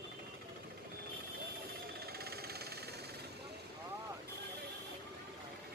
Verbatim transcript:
(no speech)